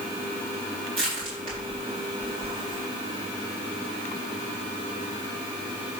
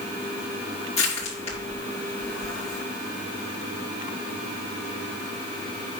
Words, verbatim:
(no speech)